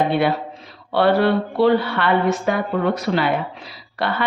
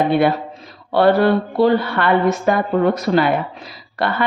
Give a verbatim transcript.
गिरा और कुल हाल विस्तार पूर्वक सुनाया। कहा